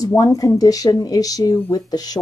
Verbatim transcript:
one condition issue with the short